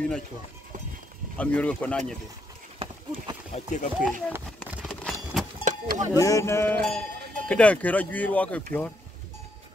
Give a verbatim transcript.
Inacho. Amiro konanye de. Acheka pe. Yene kada kira juiro wa ke pion.